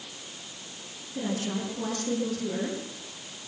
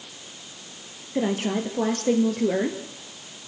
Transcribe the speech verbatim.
Could I try the flash signal to Earth?